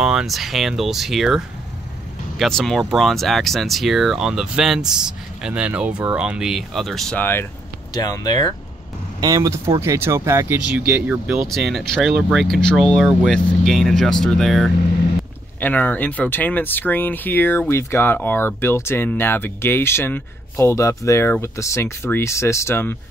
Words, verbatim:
bronze handles here. Got some more bronze accents here on the vents, and then over on the other side down there. And with the four K tow package, you get your built-in trailer brake controller with gain adjuster there. And our infotainment screen here, we've got our built-in navigation pulled up there with the Sync three system.